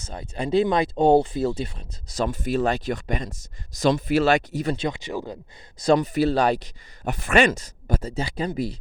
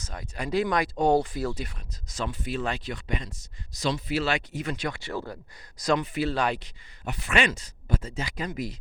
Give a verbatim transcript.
side, and they might all feel different. Some feel like your parents, some feel like even your children, some feel like a friend, but there can be